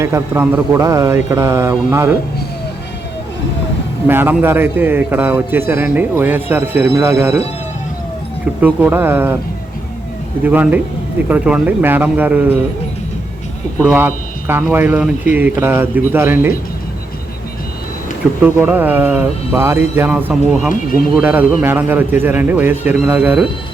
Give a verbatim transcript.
కార్యకర్తలు అందరూ కూడా ఇక్కడ ఉన్నారు. మేడం గారు అయితే ఇక్కడ వచ్చేసారండి, వైఎస్ఆర్ షర్మిల గారు. చుట్టూ కూడా ఇదిగోండి ఇక్కడ చూడండి, మేడం గారు ఇప్పుడు ఆ కాన్వాయ్లో నుంచి ఇక్కడ దిగుతారండి. చుట్టూ కూడా భారీ జన సమూహం గుమ్మిగూడారు. అదిగో మేడం గారు వచ్చేసారండి, వైఎస్ షర్మిల గారు.